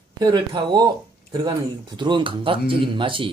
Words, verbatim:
혀를 타고 들어가는 부드러운 감각적인 음. 맛이